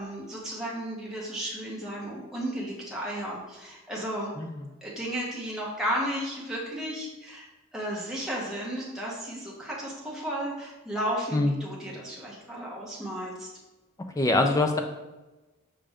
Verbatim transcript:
ähm, sozusagen, wie wir so schön sagen, um ungelegte Eier. Also, Mhm. äh, Dinge, die noch gar nicht wirklich, äh, sicher sind, dass sie so katastrophal laufen, wie Mhm. du dir das vielleicht grade ausmalst. Okay, also du hast da